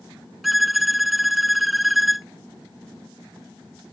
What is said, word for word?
(no speech)